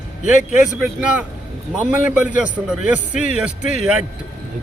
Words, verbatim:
ఏ case పెట్టినా మమ్మల్ని బలి చేస్తున్నారు. SC ST act